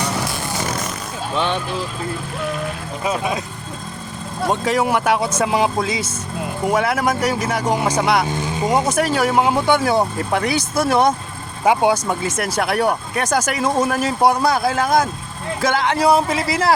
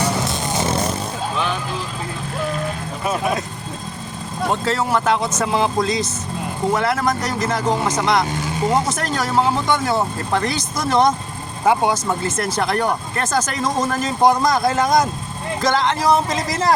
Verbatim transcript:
Huwag kayong matakot sa mga pulis. Kung wala naman kayong ginagawang masama, kung ako sa inyo, yung mga motor nyo, iparehisto nyo, tapos maglisensya kayo. Kesa sa inuuna nyo yung forma, kailangan galaan nyo ang Pilipinas.